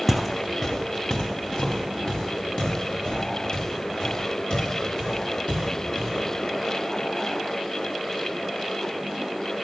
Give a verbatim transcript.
(no speech)